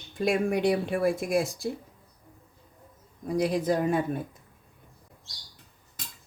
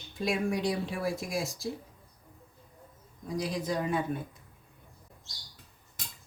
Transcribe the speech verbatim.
Flame medium ठेवायची गॅसची, म्हणजे हे जळणार नाहीत.